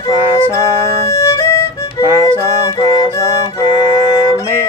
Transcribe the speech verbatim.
Fa sa, fa son, fa son, fa mi.